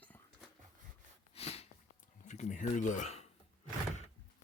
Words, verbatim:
If you can hear the